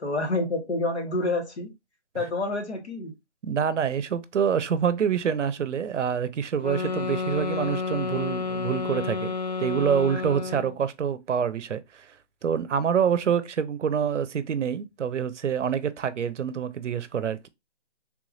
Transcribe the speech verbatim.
তো আমি এটার থেকে অনেক দূরে আছি। তা তোমার হয়েছে কি? না, না এসব তো সৌভাগ্যের বিষয় না আসলে। আ কিশোর বয়সে তো বেশিরভাগই মানুষজন ভুল, ভুল করে থাকে। তো এগুলো উল্টো হচ্ছে আরো কষ্ট পাওয়ার বিষয়। তো আমারও অবশ্য সেরকম কোনো স্মৃতি নেই। তবে হচ্ছে অনেকের থাকে এর জন্য তোমাকে জিজ্ঞেস করা আরকি।